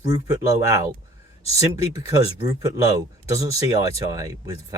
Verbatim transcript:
Rupert Lowe out simply because Rupert Lowe doesn't see eye to eye with